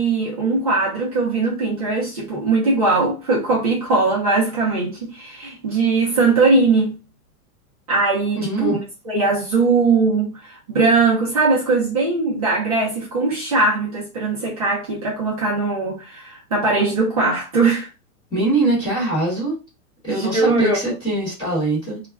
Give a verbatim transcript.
E um quadro que eu vi no Pinterest, tipo, muito igual, foi copia e cola, basicamente, de Santorini. Aí, tipo, Hum, mesclei azul, branco, sabe? As coisas bem da Grécia. E ficou um charme. Tô esperando secar aqui pra colocar no, na parede do quarto. menina, que arraso. Eu não sabia que Juro. você tinha esse talento.